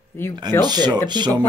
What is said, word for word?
You and built so, it. The people so poured